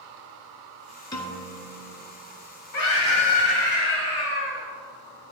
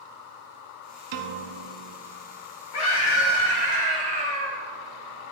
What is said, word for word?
(no speech)